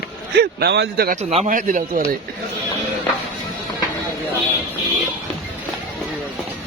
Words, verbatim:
নামাজি তো গাছ নামাই দিলাম তোমারে।